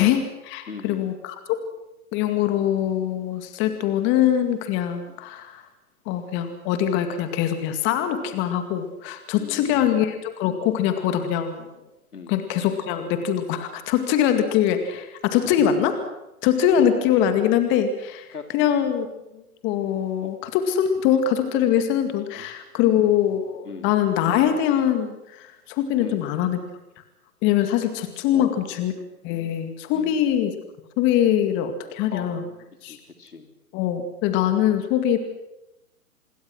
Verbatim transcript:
네. 음. 그리고 가족용으로 쓸 돈은 그냥 어 그냥 어딘가에 그냥 계속 그냥 쌓아 놓기만 하고 저축이라 하기엔 좀 그렇고 그냥 거기다 그냥 음. 그냥 계속 그냥 냅두는 거야. 저축이라는 느낌의 아 저축이 맞나? 저축이라는 느낌은 아니긴 한데 그러니까 그냥 뭐 가족 쓰는 돈, 가족들을 위해 쓰는 돈 그리고 음. 나는 나에 대한 소비는 좀 음. 안 하는 편이야. 왜냐면 사실 저축만큼 중요한 게 소비잖아. 소비를 어떻게 하냐. 어 그치, 그치. 어 근데 나는 소비